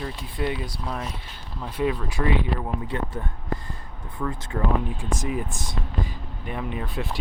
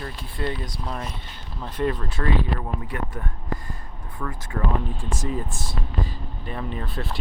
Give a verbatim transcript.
turkey fig is my my favorite tree here. When we get the, the fruits growing, you can see it's damn near fifteen